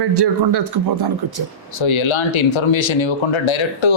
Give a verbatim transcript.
Wait చేయకుండా ఎత్తుకుపోతానికి వచ్చారు. So ఎలాంటి ఇన్ఫర్మేషన్ ఇవ్వకుండా డైరెక్ట్